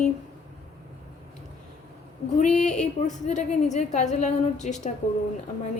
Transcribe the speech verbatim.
ঘুরিয়ে এই পরিস্থিতিটাকে নিজের কাজে লাগানোর চেষ্টা করুন। মানে